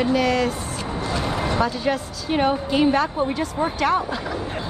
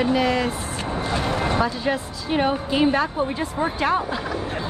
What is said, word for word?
Goodness. About to just, you know, gain back what we just worked out.